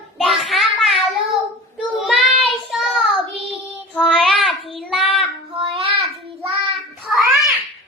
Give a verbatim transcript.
দেখা পালো তোমাৰ ছবি, ধৰা ধিলা ধৰা ধিলা ধৰা